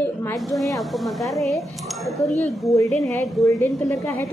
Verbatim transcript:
mic जो है आपको मंगा रहे हैं, अगर ये गोल्डन है, गोल्डन कलर का है